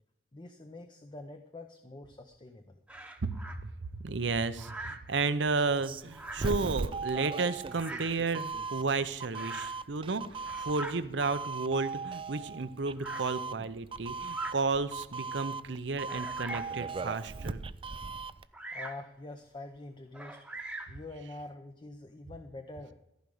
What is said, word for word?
This makes the networks more sustainable. Yes, and uh, so let us compare voice service. You know, four G brought Volt, which improved call quality. Calls become clear and connected faster. Uh, yes, five G introduced U N R, which is even better